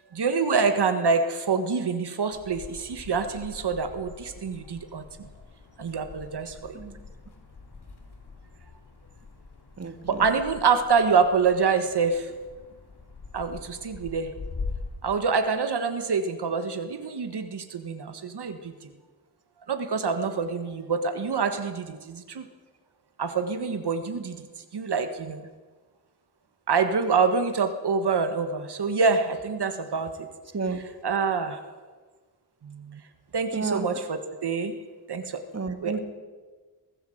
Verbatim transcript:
The only way I can like forgive in the first place is if you actually saw that, oh, this thing you did hurt me and you apologize for it. But Okay. and even after you apologize, self, I, it will still be there. I will just, I can just randomly say it in conversation. Even you did this to me now, so it's not a big deal. Not because I've not forgiven you, but uh, you actually did it. It's true. I've forgiven you, but you did it. You like you know. I bring I'll bring it up over and over. So yeah, I think that's about it. So, Uh thank you so yeah. much for today. Thanks for wait. Okay.